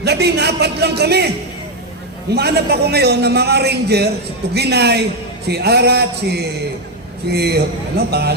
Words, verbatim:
Labing apat lang kami. Umaanap ako ngayon ng mga ranger, si Tuginay, si Arat, si... si... ano pa?